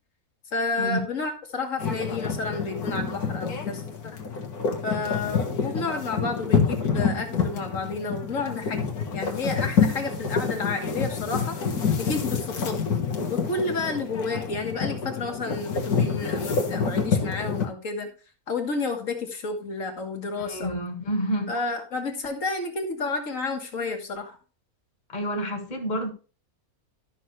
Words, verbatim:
فبنقعد بصراحة في نادي مثلا بيكون على البحر أو كده. ف... وبنقعد مع بعض وبنجيب أكل مع بعضينا وبنقعد نحكي. يعني هي أحلى حاجة في القعدة العائلية بصراحة إنك انت بتفضفضي وكل بقى اللي جواكي. يعني بقالك فترة مثلا بتبقي ما بتقعديش معاهم أو كده، أو الدنيا واخداكي في شغل أو دراسة، ايوه. فما بتصدقي إنك انت تقعدي معاهم شوية بصراحة. ايوه، انا حسيت برضه